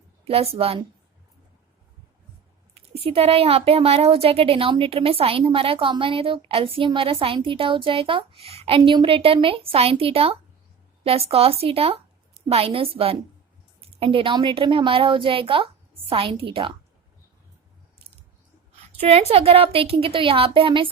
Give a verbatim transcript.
Plus one. इसी तरह यहाँ पे हमारा हो जाएगा डिनोमिनेटर में साइन हमारा कॉमन है तो एलसीएम हमारा साइन थीटा हो जाएगा एंड न्यूमरेटर में sine theta plus cos theta minus one and denominator में हमारा हो जाएगा साइन थीटा। स्टूडेंट्स अगर आप देखेंगे तो यहाँ पे हमें